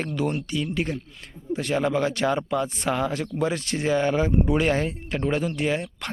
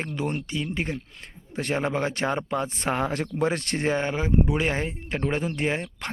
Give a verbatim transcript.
एक दोन तीन, ठीक आहे. तसे याला बघा चार पाच सहा असे बरेचसे जे याला डोळे आहे, त्या डोळ्यातून जे आहे